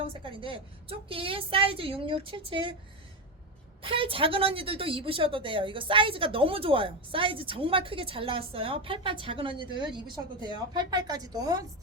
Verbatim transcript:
색깔인데 조끼 사이즈 육육칠칠. 팔 작은 언니들도 입으셔도 돼요. 이거 사이즈가 너무 좋아요. 사이즈 정말 크게 잘 나왔어요. 팔팔 작은 언니들 입으셔도 돼요. 팔팔까지도